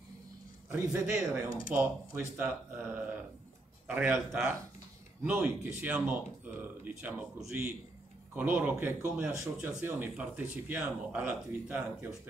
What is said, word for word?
rivedere un po' questa eh, realtà. Noi che siamo, eh, diciamo così, coloro che come associazioni partecipiamo all'attività anche ospedaliera,